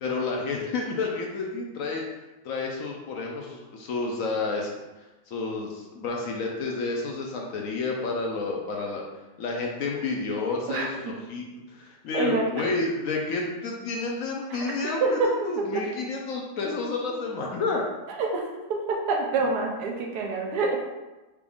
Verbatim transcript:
Pero la gente, la gente que trae, trae sus, por ejemplo, sus, sus, uh, sus braceletes de esos de santería para, lo, para la, la gente envidiosa y sus ojitos. Digo, güey, ¿de qué te tienen de envidia? mil quinientos pesos a la semana. No mames, qué cagado.